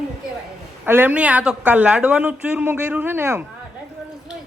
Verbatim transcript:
એટલે એમ નહીં, આ તો કાલ લાડવાનું ચૂરમું કર્યું છે ને એમ.